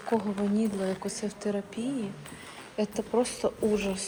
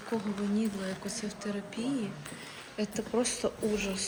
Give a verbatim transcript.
Такого ванідла, як оце в терапії, це просто ужас.